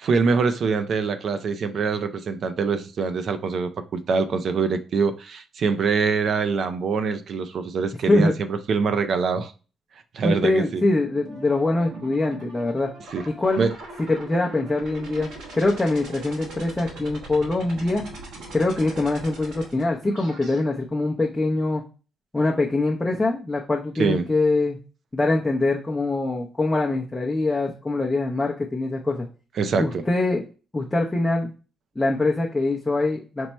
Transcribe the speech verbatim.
Fui el mejor estudiante de la clase y siempre era el representante de los estudiantes al consejo de facultad, al consejo directivo. Siempre era el lambón, el que los profesores querían. Siempre fui el más regalado. La verdad que Siempre, sí, sí. de, de- de los buenos estudiantes, la verdad. Sí. ¿Y cuál, Me- si te pusieran a pensar hoy en día, creo que administración de empresas aquí en Colombia, creo que ellos te van a hacer un proyecto final, sí, como que deben hacer como un pequeño, una pequeña empresa, la cual tú tienes sí. que dar a entender cómo, cómo la administrarías, cómo lo harías en marketing y esas cosas. Exacto. Usted, usted al final, la empresa que hizo ahí, la